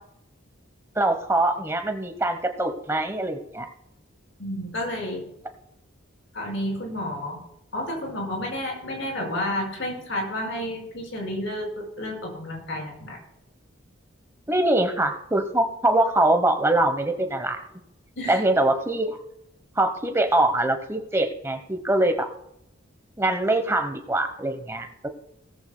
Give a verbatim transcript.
เราเคาะอย่างเงี้ยมันมีการกระตุกไหมอะไรอย่างเงี้ยก็เลยกรณีคุณหมออ๋อแต่คุณหมอเขาไม่ได้ไม่ได้แบบว่าเคร่งครัดว่าให้พี่เชอรี่เลิกเลิกออกกำลังกายหนักไม่มีค่ะคือเขาเพราะว่าเขาบอกว่าเราไม่ได้เป็นอะไรแต่เพียงแต่ว่าพี่อะพอพี่ไปออกอ่ะแล้วพี่เจ็บไงพี่ก็เลยแบบงั้นไม่ทำดีกว่าอะไรเงี้ย